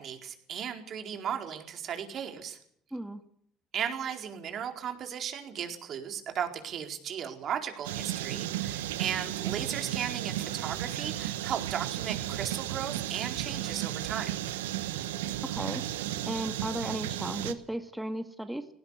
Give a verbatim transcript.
techniques and three D modeling to study caves. Hmm. Analyzing mineral composition gives clues about the cave's geological history, and laser scanning and photography help document crystal growth and changes over time. Okay. And are there any challenges faced during these studies?